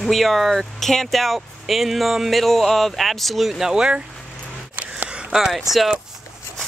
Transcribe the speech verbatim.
We are camped out in the middle of absolute nowhere. Alright, so